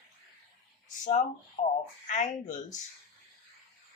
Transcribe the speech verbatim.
Sum of angles